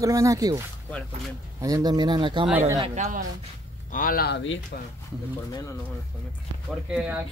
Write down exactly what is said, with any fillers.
¿Qué lo ven aquí? ¿Cuál es colmena? Ahí andan mirando la cámara. Ahí está la cámara. Ah, la avispa. Uh-huh. De colmena no son las colmenas. Porque aquí